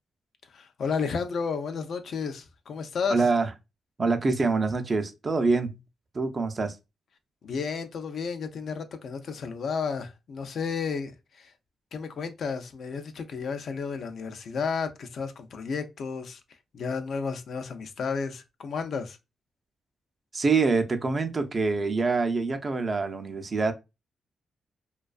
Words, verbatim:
Hola Alejandro, buenas noches, ¿cómo estás? Hola, hola Cristian, buenas noches. ¿Todo bien? ¿Tú cómo estás? Bien, todo bien, ya tiene rato que no te saludaba. No sé, ¿qué me cuentas? Me habías dicho que ya habías salido de la universidad, que estabas con proyectos, ya nuevas, nuevas amistades. ¿Cómo andas? Sí, eh, te comento que ya, ya, ya acabé la, la universidad.